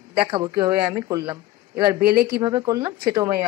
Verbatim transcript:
দেখাবো কিভাবে আমি করলাম। এবার বেলে কিভাবে করলাম সেটাও আমি